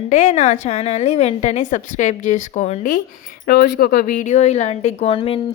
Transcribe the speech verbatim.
అంటే నా ఛానల్ని వెంటనే సబ్స్క్రైబ్ చేసుకోండి. రోజుకొక వీడియో ఇలాంటి గవర్నమెంట్